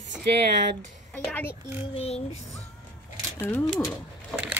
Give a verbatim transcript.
Stand. I got the earrings. Ooh.